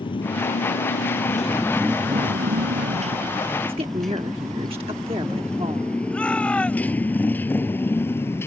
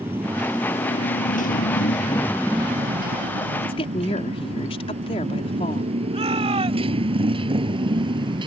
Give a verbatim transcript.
It's getting nearer. He reached up there by the phone.